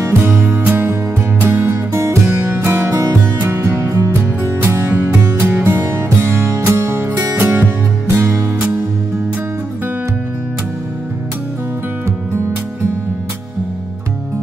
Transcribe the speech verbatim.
(no speech)